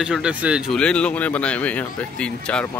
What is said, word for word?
छोटे से झूले इन लोगों ने बनाए हुए हैं यहाँ पे, तीन चार पाँच।